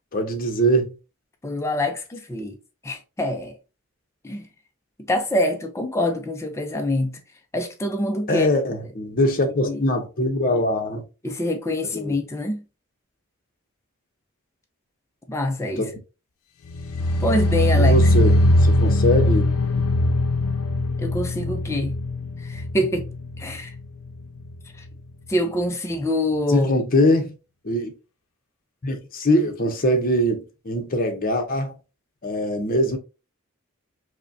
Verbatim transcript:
Pode dizer. Foi o Alex que fez. É. E tá certo, concordo com o seu pensamento. Acho que todo mundo quer É, deixar a assinatura lá. esse reconhecimento, né? Massa isso. Então, Pois bem, e Alex, você? Você consegue? eu consigo o quê? Se eu Se consigo. conter e se consegue entregar, é, mesmo